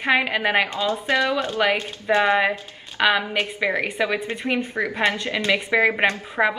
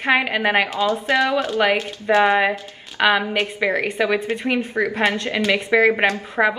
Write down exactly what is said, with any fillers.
kind. And then I also like the um, mixed berry. So it's between fruit punch and mixed berry, but I'm probably